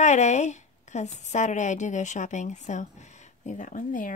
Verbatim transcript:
Friday, because Saturday I do go shopping, so leave that one there.